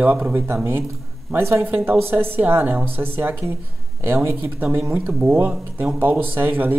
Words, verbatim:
o aproveitamento, mas vai enfrentar o C S A, né? Um C S A que é uma equipe também muito boa, que tem o Paulo Sérgio ali